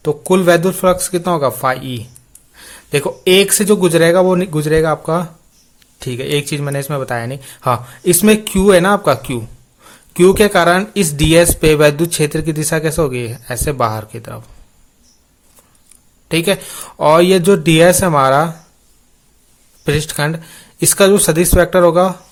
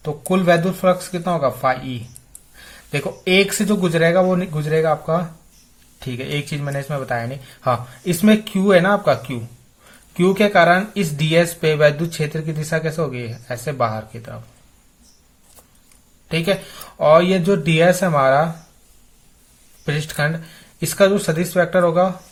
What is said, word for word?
तो कुल वैद्युत फ्लक्स कितना होगा फाई ई। देखो एक से जो गुजरेगा वो गुजरेगा आपका, ठीक है, एक चीज मैंने इसमें बताया नहीं, हाँ इसमें क्यू है ना आपका, क्यू क्यू के कारण इस डीएस पे वैद्युत क्षेत्र की दिशा कैसे होगी, ऐसे बाहर की तरफ, ठीक है। और ये जो डीएस है हमारा पृष्ठखंड, इसका जो सदिश वेक्टर होगा